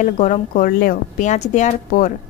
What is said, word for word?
তেল গরম করলেও পেঁয়াজ দেওয়ার পর